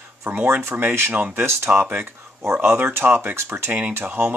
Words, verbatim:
For more information on this topic or other topics pertaining to home